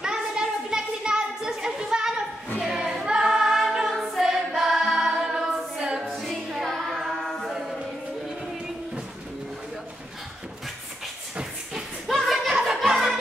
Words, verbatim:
Mamy darmo na coś śpiewaną. Vánoce, Vánoce přicházejí.